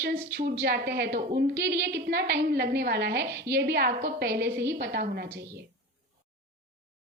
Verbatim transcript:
छूट जाते हैं तो उनके लिए कितना टाइम लगने वाला है ये भी आपको पहले से ही पता होना चाहिए।